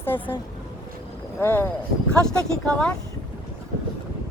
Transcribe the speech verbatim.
İstersen. Ee, kaç dakika var?